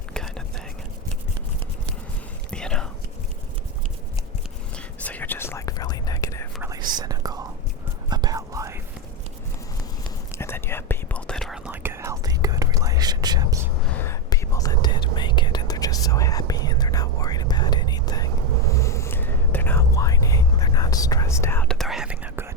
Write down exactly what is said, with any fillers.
kind of thing. You know? So you're just like really negative, really cynical about life. And then you have people that are in like a healthy, good relationships. People that did make it and they're just so happy and they're not worried about anything. They're not whining, they're not stressed out, they're having a good